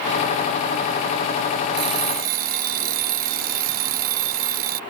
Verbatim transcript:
(no speech)